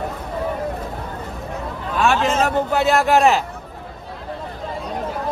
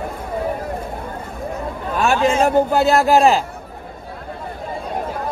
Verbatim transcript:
આ પેલા બુક પાડ્યા કરે